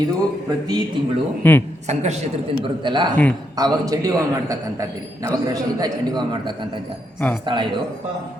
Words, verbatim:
ಇದು ಪ್ರತಿ ತಿಂಗಳು ಸಂಕಷ್ಟ ಚತುರ್ಥಿ ಬರುತ್ತಲ್ಲ ಆವಾಗ ಚಂಡಿ ಹೋಮ ಮಾಡ್ತಕ್ಕಂಥದ್ದು ನವಗ್ರಹ ಸಹಿತ ಚಂಡಿ ಹೋಮ ಮಾಡ್ತಕ್ಕಂಥ ಸ್ಥಳ ಇದು.